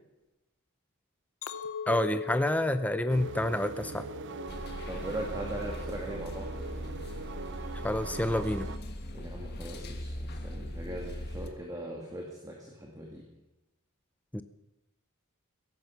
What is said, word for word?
اه دي حلقة تقريبا تمانية أو تسعة. طب ايه رايك تعدي علينا نتفرج عليه مع بعض؟ خلاص يلا بينا. يا عم خلاص قشطة. استنى هجهز الفشار كده وشوية سناكس لحد ما تيجي.